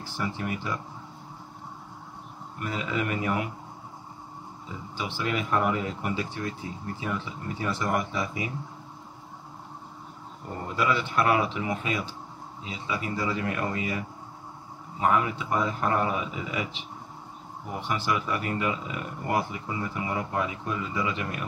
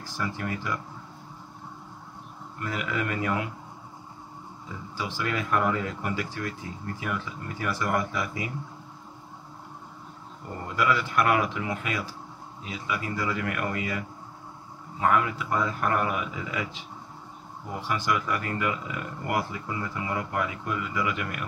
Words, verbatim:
سنتيمتر من الألمنيوم. التوصيلين الحرارية كوندكتيفيتي مئتين وسبعة وثلاثين، ودرجة حرارة المحيط هي ثلاثين درجة مئوية. معامل انتقال الحرارة ال H هو خمسة وثلاثين واط لكل متر مربع لكل درجة مئوية.